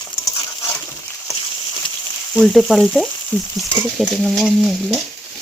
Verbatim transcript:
উল্টে পাল্টে piece piece করে কেটে নেবো আমি এগুলো।